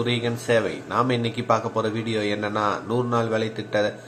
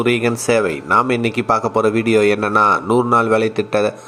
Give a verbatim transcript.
முருகன் சேவை. நாம் இன்னைக்கு பார்க்க போகிற வீடியோ என்னன்னா, நூறு நாள் வேலை திட்ட